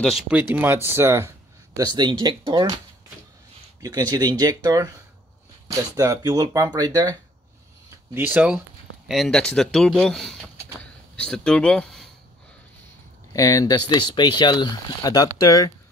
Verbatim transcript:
That's pretty much uh, that's the injector. You can see the injector. That's the fuel pump right there, diesel, and that's the turbo. It's the turbo, and that's the special adapter